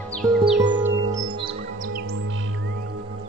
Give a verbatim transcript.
(no speech)